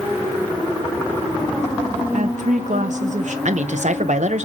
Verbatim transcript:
Add three glasses of... I mean, decipher by letters